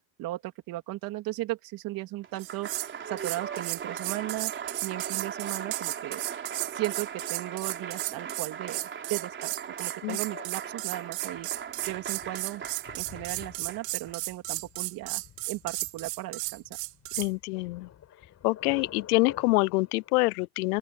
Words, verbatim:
lo otro que te iba contando. Entonces siento que sí son días un tanto saturados, que ni entre semana, ni en fin de semana, como que siento que tengo días tal cual de, de descanso, como que tengo mis lapsos nada más ahí de vez en cuando, en general en la semana, pero no tengo tampoco un día en particular para descansar. Entiendo. Ok, ¿y tienes como algún tipo de rutina